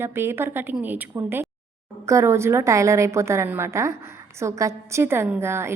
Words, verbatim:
ఇలా paper cutting నేర్చుకుంటే ఒక్క రోజులో టైలర్ అయిపోతారనమాట. సో ఖచ్చితంగా